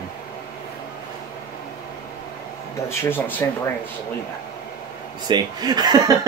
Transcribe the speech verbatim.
That she was on the same brand as Zelina. See?